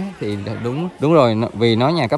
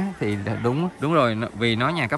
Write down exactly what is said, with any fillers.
thì đúng đúng rồi, vì nó nhà cấp